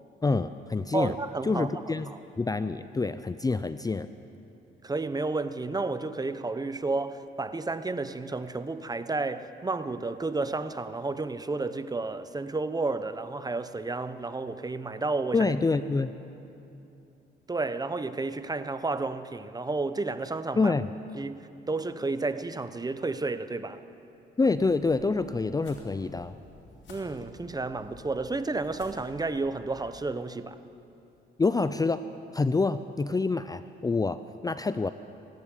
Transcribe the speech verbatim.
嗯，很哦，那近，就是很好，那中间很好。几百米，对，很近很近。可以，没有问题。那我就可以考虑说，把第三天的行程全部排在曼谷的各个商场，然后就你说的这个 Central World，然后还有 Siam，然后我可以买到我想，对对对对，然后也可以去看一看化妆品，然后这两个商场买的对东西都是可以在机场直接退税的，对吧？对对对，都是可以，都是可以的。嗯，听起来蛮不错的，所以这两个商场应该也有很多好吃的东西吧？有好吃的很多，你可以买。我那太多了。